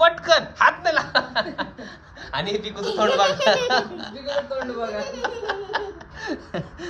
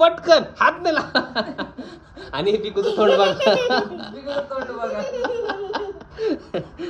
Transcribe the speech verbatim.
पटकन हात नाही लावा. आणि पिकूचं तोंड बघा.